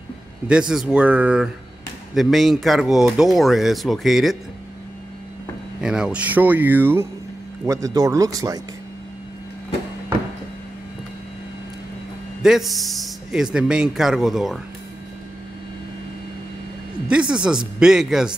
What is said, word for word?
This is where the main cargo door is located, and I'll show you what the door looks like. This is the main cargo door. This is as big as